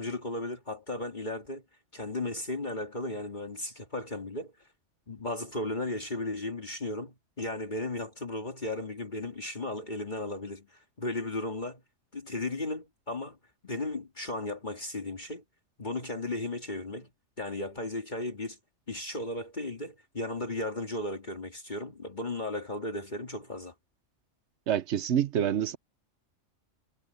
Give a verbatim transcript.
Oyunculuk olabilir. Hatta ben ileride kendi mesleğimle alakalı yani mühendislik yaparken bile bazı problemler yaşayabileceğimi düşünüyorum. Yani benim yaptığım robot yarın bir gün benim işimi al- elimden alabilir. Böyle bir durumla tedirginim ama benim şu an yapmak istediğim şey bunu kendi lehime çevirmek. Yani yapay zekayı bir işçi olarak değil de yanımda bir yardımcı olarak görmek istiyorum. Bununla alakalı da hedeflerim çok fazla. Ya kesinlikle ben de